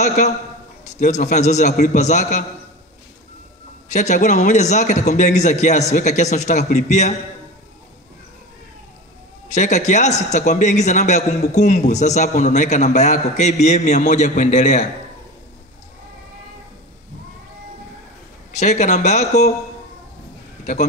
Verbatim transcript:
zaka. Leo tunafanya zoezi la kulipa zaka. Kisha chagua namba moja zaka, itakwambia ingiza kiasi. Weka kiasi unachotaka kulipia. Kisha weka kiasi, itakwambia ingiza namba ya kumbukumbu. Sasa hapo ndo unaweka namba yako K B M mia moja kuendelea. Kisha weka namba yako, itakwambia